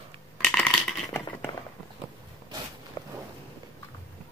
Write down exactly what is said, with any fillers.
(no speech)